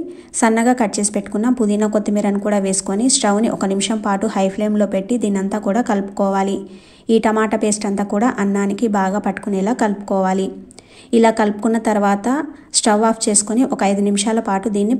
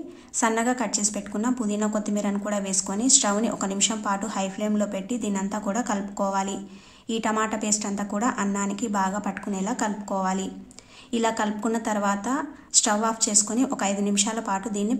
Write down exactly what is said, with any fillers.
సన్నగా కట్ చేసి పెట్టుకున్న పుదీనా కొత్తిమీరను కూడా వేసుకొని స్టవ్ని ఒక నిమిషం పాటు హై ఫ్లేమ్లో పెట్టి దీనంతా కూడా కలుపుకోవాలి. ఈ టమాటా పేస్ట్ అంతా కూడా అన్నానికి బాగా పట్టుకునేలా కలుపుకోవాలి. ఇలా కలుపుకున్న తర్వాత స్టవ్ ఆఫ్ చేసుకొని ఒక ఐదు నిమిషాల పాటు దీన్ని